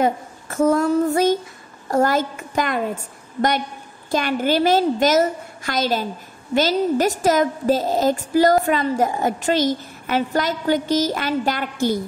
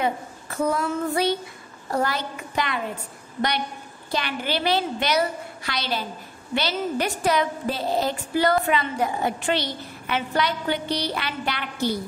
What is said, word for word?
clumsy like parrots, but can remain well hidden. When disturbed, they explode from the tree and fly quickly and directly.